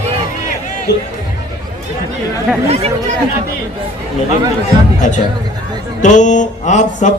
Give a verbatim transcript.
अच्छा, तो आप सब